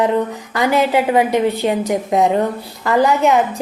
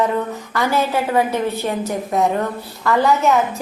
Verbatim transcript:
అనేటటువంటి విషయం చెప్పారు. అలాగే